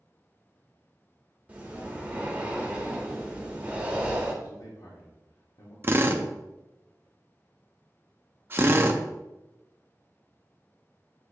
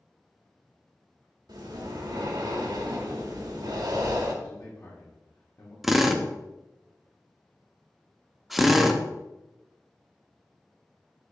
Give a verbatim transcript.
Will be parking. And we'll